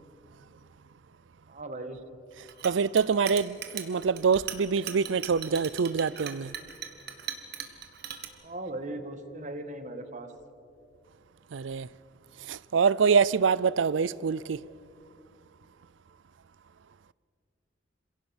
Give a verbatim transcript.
हाँ भाई। तो फिर तो तुम्हारे मतलब दोस्त भी बीच बीच में छोड़ जा छूट जाते होंगे। हाँ भाई, दोस्त रही नहीं मेरे पास। अरे, और कोई ऐसी बात बताओ भाई स्कूल की।